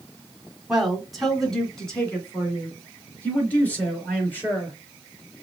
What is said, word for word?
Well, tell the Duke to take it for you. He would do so, I am sure.